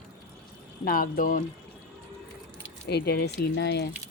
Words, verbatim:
नाक दोन, इधर सीना है,